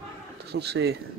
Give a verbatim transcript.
Doesn't say.